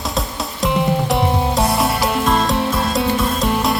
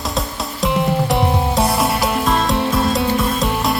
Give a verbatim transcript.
(no speech)